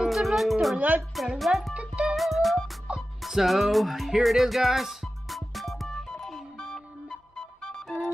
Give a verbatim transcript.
So here it is, guys.